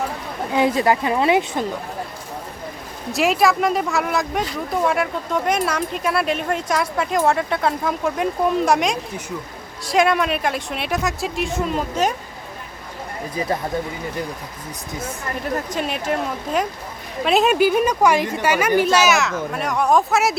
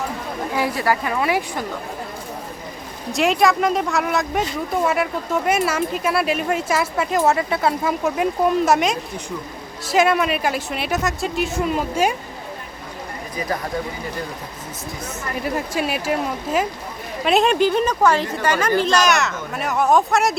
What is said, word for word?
এই যে দেখেন অনেক সুন্দর। যেইটা আপনাদের ভালো লাগবে দ্রুত অর্ডার করতে হবে। নাম ঠিকানা ডেলিভারি চার্জ পাঠিয়ে অর্ডারটা কনফার্ম করবেন। কম দামে সেরা মানের কালেকশন। এটা থাকছে টিস্যুর মধ্যে, এটা হাজারদুয়ারি নেটের থাকছে স্টিচ, এটা থাকছে নেটের মধ্যে। মানে এখানে বিভিন্ন কোয়ালিটি তাই না মিলায়া, মানে অফারে